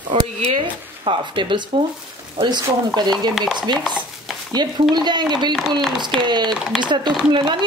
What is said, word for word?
और ये half table spoon, और इसको हम करेंगे मिक्स मिक्स। ये फूल जाएंगे बिल्कुल, उसके जिस तरह तुखम लगा नहीं